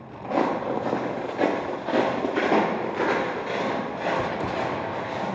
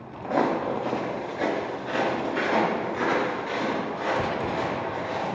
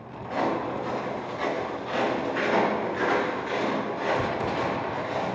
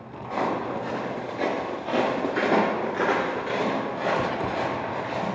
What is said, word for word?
(no speech)